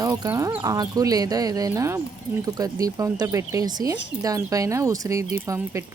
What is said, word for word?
ఒక ఆకు లేదా ఏదైనా ఇంకొక దీపంతో పెట్టేసి దానిపైన ఉసిరి దీపం పెట్టు